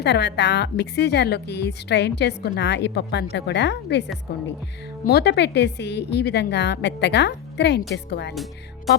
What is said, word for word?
తర్వాత మిక్సీ జార్లోకి స్ట్రైన్ చేసుకున్న ఈ పప్పు అంతా కూడా వేసేసుకోండి. మూత పెట్టేసి ఈ విధంగా మెత్తగా గ్రైండ్ చేసుకోవాలి.